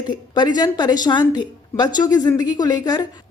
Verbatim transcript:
थे। परिजन परेशान थे। बच्चों की जिंदगी को लेकर